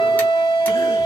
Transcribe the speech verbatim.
(no speech)